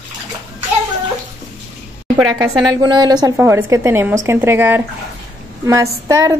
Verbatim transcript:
Por acá están algunos de los alfajores que tenemos que entregar más tarde.